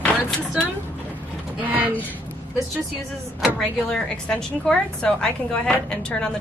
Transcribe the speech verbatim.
cord system, and this just uses a regular extension cord, so I can go ahead and turn on the